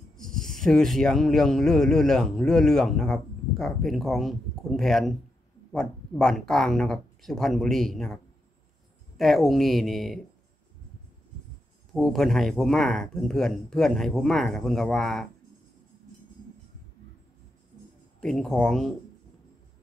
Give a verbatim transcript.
สื่อเสียงเรื่องเลื่อเลื่อเรื่องเลื่อเรื่องนะครับก็เป็นของขุนแผนวัดบ้านกลางนะครับสุพรรณบุรีนะครับแต่องค์นี้นี่ผู้เพิ่นให้ผมมาเพื่อนเพื่อนเพื่อนให้ผมมากับเพิ่นก็ว่าเป็นของ